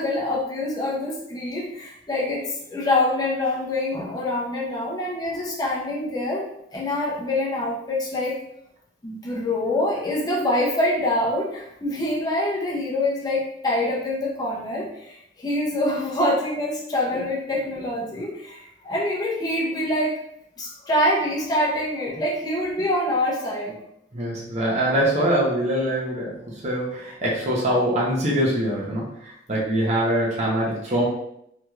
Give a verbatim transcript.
will appears on the screen, like it's round and round, going around and round, and we're just standing there in our villain outfits, like, bro, is the Wi-Fi down? Meanwhile, the hero is like tied up in the corner. He's watching us struggle with technology, and even he'd be like, try restarting it. Like he would be on our side. Yes, tha- and that's why our villain line would also expose how unserious we are, you know. Like we have a traumatic trauma